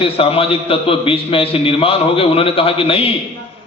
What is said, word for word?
सामाजिक तत्व बीच में ऐसे निर्माण हो गए। उन्होंने कहा कि नहीं,